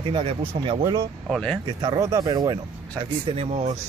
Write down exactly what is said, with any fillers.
que puso mi abuelo. Ole. Que está rota, pero bueno, aquí tenemos